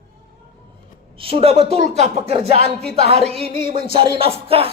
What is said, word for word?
Sudah betulkah pekerjaan kita hari ini mencari nafkah?